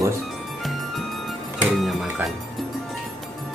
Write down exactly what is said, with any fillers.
Bos, carinya makan.